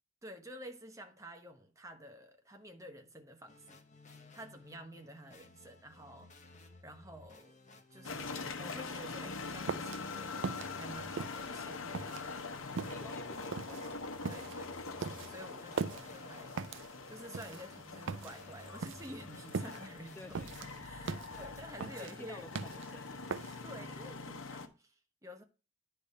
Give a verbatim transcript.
对，就类似像他用他的他面对人生的方式，他怎么样面对他的人生，然后然后就是我会觉得所以我就觉得就是虽然有些同事很怪怪的，我是眼皮差而已，对对，但还是有一定要有同事，对，有时候。